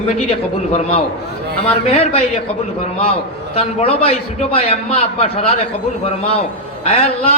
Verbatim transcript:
কমিটিরে কবুল ফরমাও, আমার মেহের ভাইরে কবুল ফরমাও, তান বড় ভাই ছোট ভাই আম্মা আব্বা সারারে কবুল ফরমাও। আয় আল্লাহ